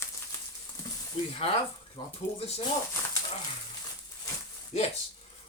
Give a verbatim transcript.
we have, can I pull this out? Yes,